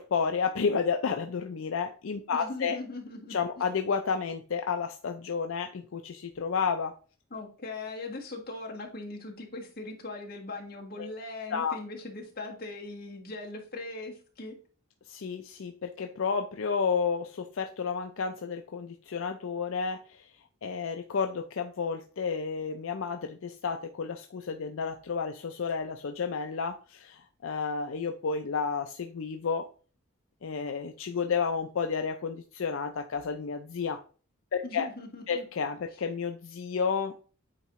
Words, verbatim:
corporea prima di andare a dormire, in base, diciamo, adeguatamente alla stagione in cui ci si trovava. Okay, adesso torna quindi tutti questi rituali del bagno bollente, Esatto. invece d'estate i gel freschi. Sì, sì, perché proprio ho sofferto la mancanza del condizionatore e ricordo che a volte mia madre d'estate, con la scusa di andare a trovare sua sorella, sua gemella, ehm, io poi la seguivo e ci godevamo un po' di aria condizionata a casa di mia zia. Perché? Perché? Perché mio zio